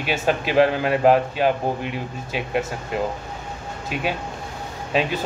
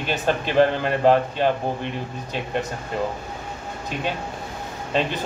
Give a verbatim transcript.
ठीक है, सब के बारे में मैंने बात किया, आप वो वीडियो भी चेक कर सकते हो। ठीक है, थैंक यू।